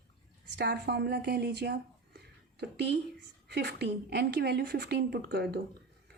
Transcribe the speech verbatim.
Star formula कह लीजिए आप। तो टी फिफ्टीन, एन की वैल्यू फिफ्टीन पुट कर दो,